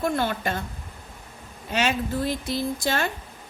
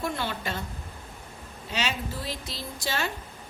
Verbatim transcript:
নটা, এক দুই তিন চার